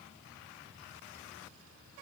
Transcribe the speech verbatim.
(no speech)